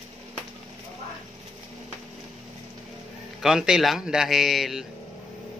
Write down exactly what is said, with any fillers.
Kaunti lang dahil